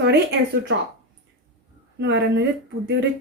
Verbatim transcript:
sorry എസോട്രോപ്പ് എന്ന് പറയുന്നത് പുതിയൊരു